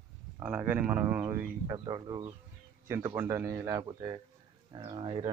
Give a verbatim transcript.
అలాగని మనం ఈ పెద్దవాళ్ళు చింతపండు అని లేకపోతే ఐరన్